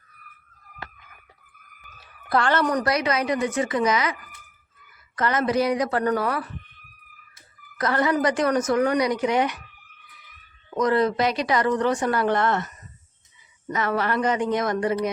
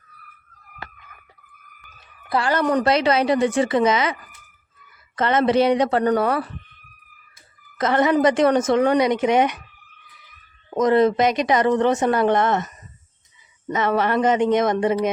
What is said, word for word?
காளான் மூணு பாக்கெட் வாங்கிட்டு வந்து வச்சுருக்குங்க. காளான் பிரியாணி தான் பண்ணணும். காளான் பற்றி ஒன்று சொல்லணும்னு நினைக்கிறேன். ஒரு பேக்கெட் அறுபது ரூபா சொன்னாங்களா? நான் வாங்காதீங்க, வந்துடுங்க.